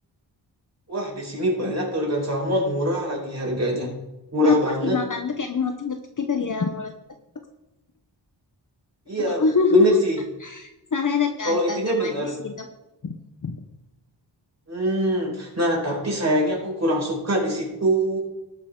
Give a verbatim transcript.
Wah, di sini banyak tuh ikan salmon murah lagi harganya. Iya, Murah pas banget. dimakan tuh kayak meletup-letup gitu di dalam mulut. Iya, bener sih. Rasanya tuh Kalau intinya agak-agak bener. manis gitu. Hmm, nah tapi sayangnya aku kurang suka di situ.